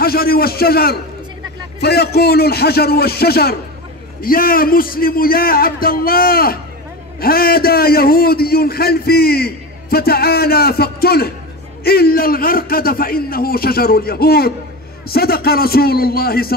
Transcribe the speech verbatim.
الحجر والشجر، فيقول الحجر والشجر: يا مسلم يا عبد الله، هذا يهودي خلفي فتعالى فاقتله، إلا الغرقد فإنه شجر اليهود. صدق رسول الله صلى الله عليه وسلم.